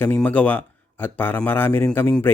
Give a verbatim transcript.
kaming magawa at para marami rin kaming break